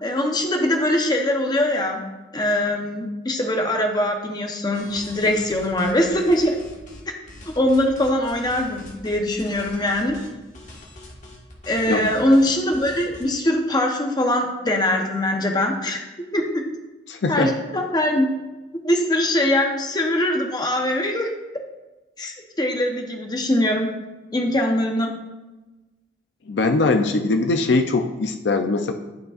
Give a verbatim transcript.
Eee, onun dışında bir de böyle şeyler oluyor ya, emm, işte, böyle araba biniyorsun, işte, direksiyonu var vs. Onları falan oynardım diye düşünüyorum yani. Eee, onun dışında böyle bir sürü parfüm falan denerdim bence ben. Her her bir sürü şey yani sömürürdüm o A V M'nin şeylerini gibi düşünüyorum, imkânlarını. Ben de aynı şekilde. Bir de şeyi çok isterdim mesela